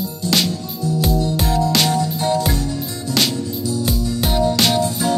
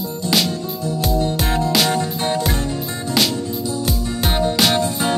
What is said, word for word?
(no speech)